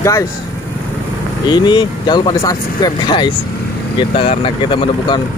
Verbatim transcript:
Guys, ini jangan lupa di subscribe guys. Kita karena kita menemukan